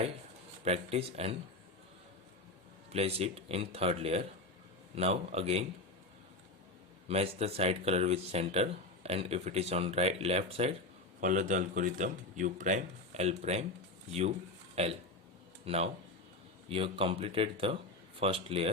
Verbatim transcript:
I practice and place it in third layer. Now again match the side color with center, and if it is on right left side, follow the algorithm U prime L prime U L. Now you have completed the first layer.